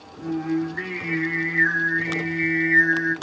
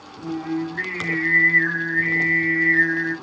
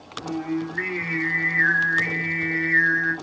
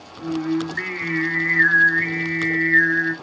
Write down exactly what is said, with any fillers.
(no speech)